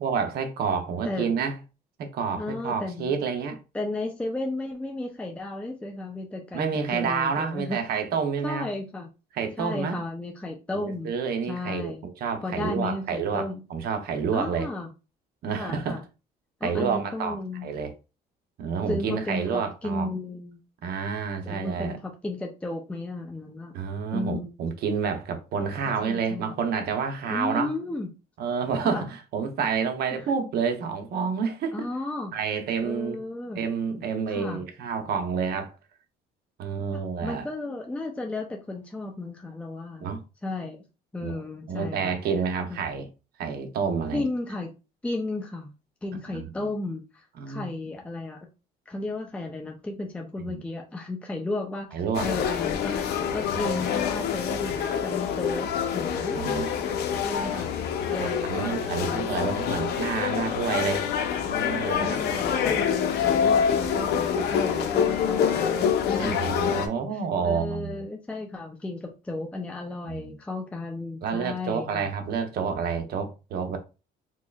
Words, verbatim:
พวกแบบไส้กรอกผมก็กินแต่นะไส้กรอกอ๋อไส้กรอกแต่ชีสอะไรเงี้ยแต่ในเซเว่นไม่ไม่มีไข่ดาวด้วยสิคะมีแต่ไก่ไม่มีไข่ดาวเนาะมีแต่ไข่ต้มใช่ไหมใช่ครับค่ะไข่ใช่ต้มนะค่ะมันมีไข่ต้มผมไปซื้อไอ้นี่ใช่ไข่ผมชอบพอไข่ได้ไหมลวกไข่ลวกไข่ต้มผมชอบไข่ลอ๋อวกเลยค่ะค่ะอ๋อไข่ลอันนี้ก็วกมาตอกไข่เลยเออผมซื้อกินไข่มาเป็นลวกตอพ็อปกินกอ่าใช่ซื้อมาใช่ เป็นพ็อปกินกระโจกไหมอ่ะอันนั้นอ่ะเอออืผมมผมกินแบบกับปนข้าวนี่เลยใช่ใช่บางคนอาจจะว่าอืคาวเนาะมเออ ค่ะ ผมใส่ลงไปปุ๊บเลยสองฟองเลย อ๋อ ใส่เต็เมออเต็มเต็มไอ้ค่ะข้าวกล่องเลยครับเออมันก็น่าจะแล้วแต่คนชอบมั้งคะเราว่าเนาะนะใช่เออใช่คุณแต่ค่ะกินไหมครับไข่ไข่ต้มอะไรกินไข่กินค่ะกินไข่ต้มอ่ไข่าอะไรอ่ะเขาเรียกว่าไข่อะไรนะที่คุณแชมป์พูดเมื่อกี้อ่ะไข่ลวกป่ะไข่ลวกเอออันนั้นก็ก็กินเพราะว่าเซเว่นก็จะมีโต๊ะกับถุงใช่ค่ะเลยก็อันนี้ก็เปิดรถเหมือนหน้าหน้าด้วยเลยเออใช่ก็จะมีไข่ลวกแล้วก็จะมีโจ๊กก็ทำไข่ลวกอะไรอย่างเงี้ยโอ้เออใช่ค่ะกินกับโจ๊กอันเนี้ยอร่อยเข้ากันแล้วใช่เลือกโจ๊กอะไรค่ะ ครับเลือกโจ๊กอะไรโจ๊กโจ๊กแบบ